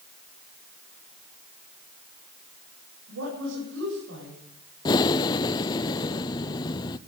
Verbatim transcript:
What was a goose bite?